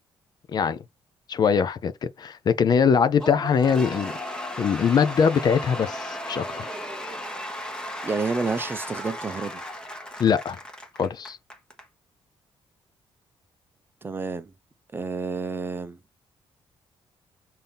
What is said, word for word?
يعني شوية وحاجات كده. لكن هي العادي بتاعها هي ال- ال- ال- المادة بتاعتها بس مش أكتر. يعني هي ملهاش استخدام كهربي؟ لا خالص. تمام. آم،